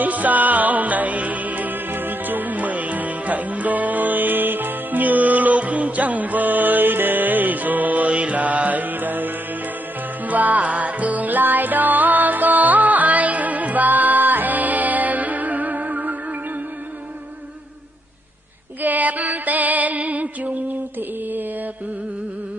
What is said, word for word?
Sau này chúng mình thành đôi như lúc trăng vơi để rồi lại đây. Và tương lai đó có anh và em ghép tên chung thiệp